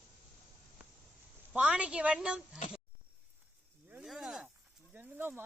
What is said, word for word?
பானைக்கு வெண்ணம்